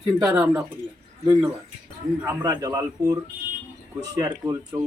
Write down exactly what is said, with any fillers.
চিন্তাটা আমরা করি। ধন্যবাদ। আমরা জালালপুর কুশিয়ারকুল চৌ